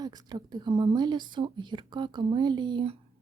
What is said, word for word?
Екстракти гамамелісу, гірка, камелії.